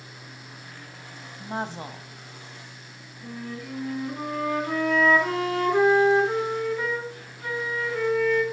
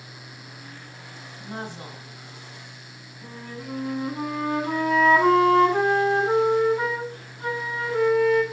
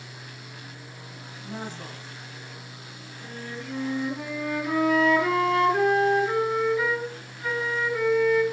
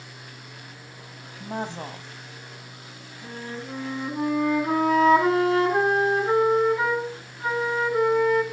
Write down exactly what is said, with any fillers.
Muzzle.